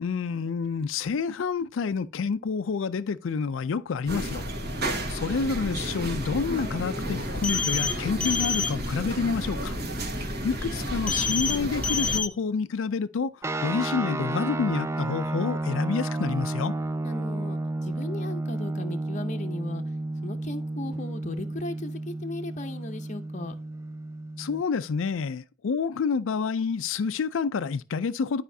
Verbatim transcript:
うーん、正反対の健康法が出てくるのはよくありますよ。それぞれの主張にどんな科学的根拠や研究があるかを比べてみましょうか。いくつかの信頼できる情報を見比べると、ご自身でご家族に合った方法を選びやすくなりますよ。あの、自分に合うかどうか見極めるには、その健康法をどれくらい続けてみればいいのでしょうか。そうですね。多くの場合、数週間からいっかげつほど